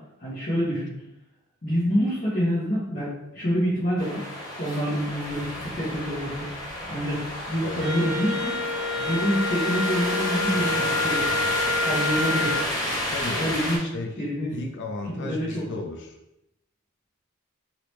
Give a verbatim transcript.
Hani şöyle düşün. Biz bulursak en azından, ben şöyle bir ihtimal de var. Onların bir bisiklet yapıyorlar. Ancak bir öyle bulursak bizim teknolojilerin için bir algılayabilir. Tabii, tabii. Belki ilk avantaj bizde olur.